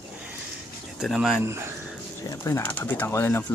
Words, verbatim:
Ito naman, syempre nakakabitan ko na ng